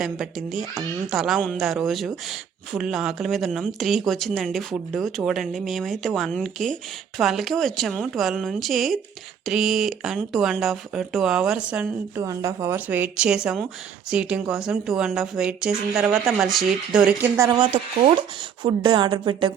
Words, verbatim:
Time పట్టింది, అంత అలా ఉంది ఆ రోజు. ఫుల్ ఆకలి మీద ఉన్నాం. త్రీకి వచ్చిందండి ఫుడ్. చూడండి, మేమైతే వన్కి ట్వెల్వ్కే వచ్చాము. ట్వెల్వ్ నుంచి three and two and half two hours and two and half hours wait చేసాము సీటింగ్ కోసం. టూ అండ్ హాఫ్ వెయిట్ చేసిన తర్వాత మళ్ళీ సీట్ దొరికిన తర్వాత కూడా ఫుడ్ ఆర్డర్ పెట్ట